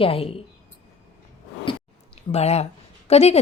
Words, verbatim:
आहे. बाळा, कधी कधी